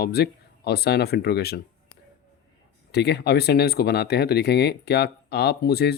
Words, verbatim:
Object और sign of interrogation. ठीक है, अब इस सेंटेंस को बनाते हैं तो लिखेंगे क्या आप मुझे